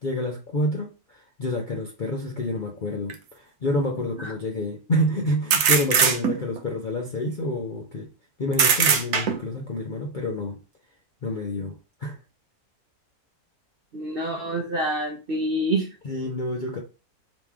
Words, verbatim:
Llegué a las cuatro. Yo saqué a los perros, es que yo no me acuerdo. Yo no me acuerdo cómo llegué. Yo no me acuerdo si saqué a los perros a las seis o qué. Me imagino que no, me imagino que lo sacó mi hermano, pero no, no me dio. No, Santi. Sí, no, yo ca-